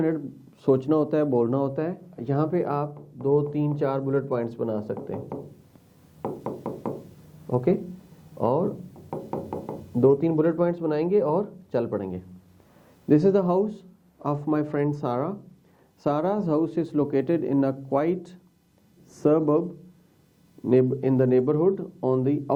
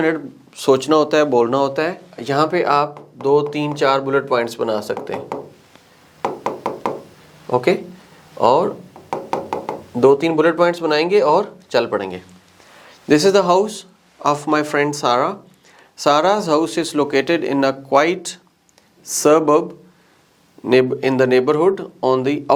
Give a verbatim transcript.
Minute सोचना होता है, बोलना होता है। यहाँ पे आप दो तीन चार बुलेट पॉइंट्स बना सकते हैं, ओके, और दो तीन बुलेट पॉइंट्स बनाएंगे और चल पड़ेंगे। This is the house of my friend सारा। Sarah's house is located in a quiet suburb in the neighborhood on the